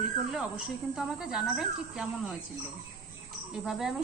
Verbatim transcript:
তৈরি করলে অবশ্যই কিন্তু আমাকে জানাবেন ঠিক কেমন হয়েছিল। এভাবে আমি